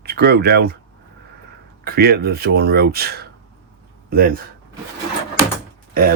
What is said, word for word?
to grow down, create its own roots, then